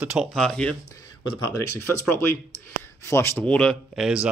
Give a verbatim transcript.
the top part here with a part that actually fits properly. Flush the water as